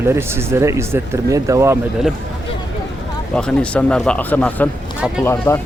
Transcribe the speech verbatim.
Sizlere izlettirmeye devam edelim. Bakın insanlar da akın akın kapılardan